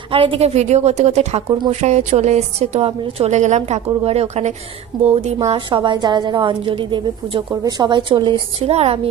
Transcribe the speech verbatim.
আর এদিকে ভিডিও করতে করতে ঠাকুর মশাইও চলে এসছে, তো আমরা চলে গেলাম ঠাকুর ঘরে। ওখানে বৌদি মা সবাই যারা যারা অঞ্জলি দেবে পুজো করবে সবাই চলে এসেছিল, আর আমি